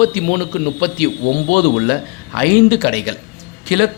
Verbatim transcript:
முப்பத்தி மூணுக்கு முப்பத்தி ஒம்பது உள்ள ஐந்து கடைகள் கிழக்கு